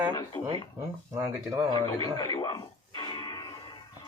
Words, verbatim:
Mga tubig. Hmm? Hmm? Mga gitsin naman, mga gitsin naman.